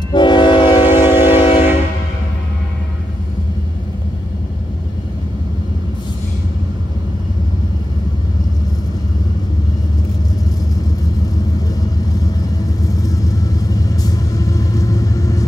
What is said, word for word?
(no speech)